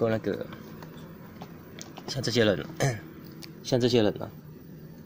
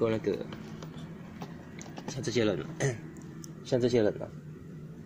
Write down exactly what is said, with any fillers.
说那个像这些人，像这些人啊。